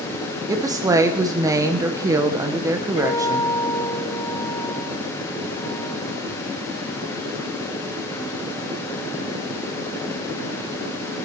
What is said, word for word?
If a slave was maimed or killed under their correction,